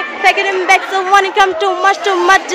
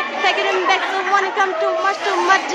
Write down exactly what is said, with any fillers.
Take it in back, so wanna come too much, too much.